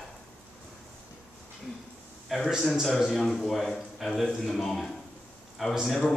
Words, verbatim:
Ever since I was a young boy, I lived in the moment. I was never